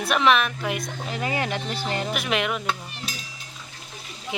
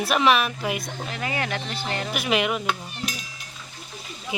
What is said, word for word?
Sa month, twice. Okay lang yan, at least meron. At least meron, di ba?